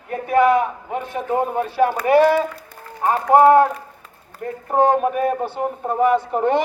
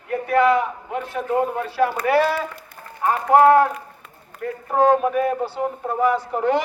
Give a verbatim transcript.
येत्या वर्ष दोन वर्षामध्ये आपण मेट्रो मध्ये बसून प्रवास करू.